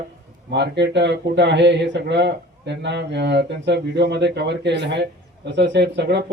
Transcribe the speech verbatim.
Market कुठं आहे हे सगळं त्यांना त्यांचा व्हिडिओमध्ये कव्हर केलेलं आहे. तसंच हे सगळं